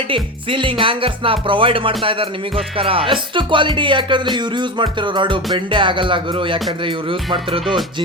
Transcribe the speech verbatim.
Ceiling hangers ನ provide ಮಾಡ್ತಾ ಇದಾರೆ ನಿಮಗೋಸ್ಕರ. ಎಷ್ಟು ಕ್ವಾಲಿಟಿ ಯಾಕಂದ್ರೆ ಇವ್ರು ಯೂಸ್ ಮಾಡ್ತಿರೋ ರಾಡು ಬೆಂಡೆ ಆಗಲ್ಲ ಗುರು, ಯಾಕಂದ್ರೆ ಇವ್ರು ಯೂಸ್ ಮಾಡ್ತಿರೋದು